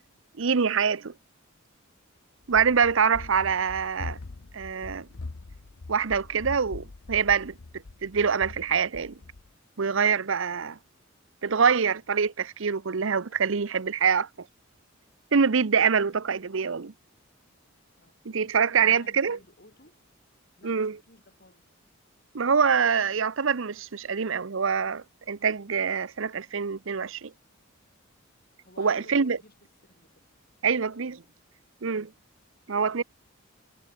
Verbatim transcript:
ينهي حياته. وبعدين بقى بيتعرف على آه، واحدة وكده، وهي بقى اللي بت- بتديله أمل في الحياة تاني، ويغير بقى، بتغير طريقة تفكيره كلها وبتخليه يحب الحياة أكتر. فيلم بيدي أمل وطاقة إيجابية والله. انتي اتفرجتي عليه قبل كده؟ لقيته. لا ما امم شفتوش ده خالص. ما هو يعتبر مش مش قديم قوي، هو إنتاج آه، سنة ألفين واتنين وعشرين. هو هو على كده بقاله الفيلم، كبير في السن كده. أيوه كبير. امم ما هو